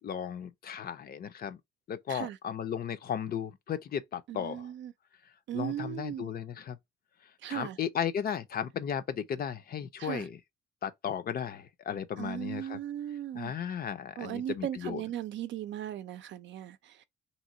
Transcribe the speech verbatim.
ลองถ่ายนะครับ แล้วก็ค่ะเอามาลงในคอมดูเพื่อที่จะตัดอืต่อ มอืลองทำได้มดูเลยนะครับ ถามเอค่ะไอก็ได้ ถามปัญญาประดิษฐ์ก็ได้ ให้ช่วยค่ะตัดต่อก็ได้ อะไรประอ๋มาณนี้อะครับ ออา โอ้อันนี้จะมีอันนี้เป็นคำแนะประโยชน์ นำที่ดีมากเลยนะคะเนี่ย